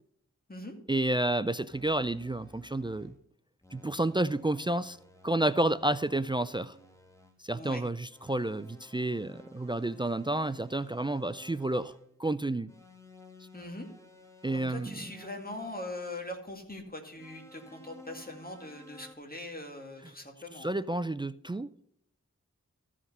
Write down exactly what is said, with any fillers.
Mmh mh. Et heu, bah, cette rigueur, elle est due en fonction de du pourcentage de confiance qu'on accorde à cet influenceur. Certains, on Ouais. va juste scroll, heu, vite fait, heu, regarder de temps en temps et certains, carrément, on va suivre leur contenu. Mmh mh. Et Donc toi, tu hem suis vraiment, heu, leur contenu, quoi? Tu te contentes pas seulement de de scroller, heu, tout simplement? Ça dépend, j'ai de tout.